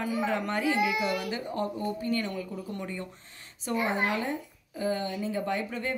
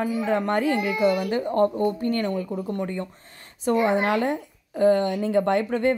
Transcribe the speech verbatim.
பண்ற மாதிரி எங்களுக்கு வந்து ஒபினியன் உங்களுக்கு கொடுக்க முடியும். ஸோ அதனால் நீங்கள் பயப்படவே